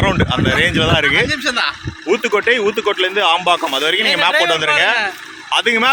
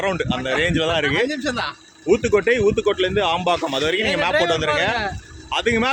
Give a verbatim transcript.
Around அந்த ரேஞ்சில் தான் இருக்குது. ஊத்துக்கோட்டை ஊத்துக்கோட்டையிலேருந்து ஆம்பாக்கம் அது வரைக்கும் நீங்கள் மேப் போட்டு வந்துடுங்க. அதுக்கு மேலே